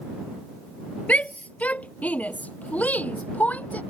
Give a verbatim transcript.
Mister Penis, please point